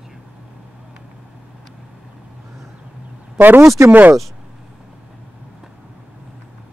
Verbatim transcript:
По-русски можешь?